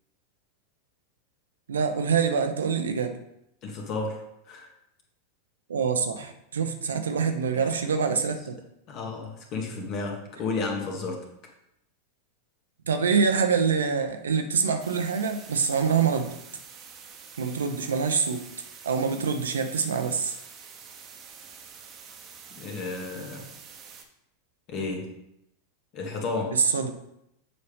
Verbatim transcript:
لا قولها لي بقى، انت قول لي الاجابه. الفطار. اه صح، شفت ساعات الواحد ما بيعرفش يجاوب على اسئله التانية. اه، تكونش في دماغك، قول يا عم فزرتك. طب ايه هي الحاجه اللي اللي بتسمع كل حاجه بس عمرها ما رد، ما بتردش، ملهاش صوت، او ما بتردش، هي بتسمع بس؟ آه، ايه؟ الحيطان. الصدى.